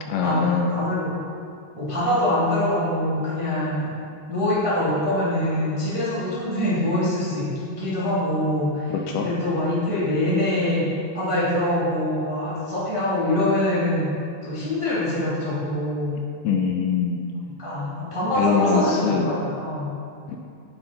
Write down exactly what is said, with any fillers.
아. 밥은 밥을 뭐 뭐 밥 하도 안 들어가고 그냥 누워 있다가 올 거면은 집에서도 충분히 누워 있을 수 있기도 하고 그렇죠. 근데 또 막 이틀 내내 바다에 들어가고 막 서핑하고 이러면은 또 힘들고 체력적으로. 음. 그러니까 반반 밸런스. 섞어서 하는 편이더라고요.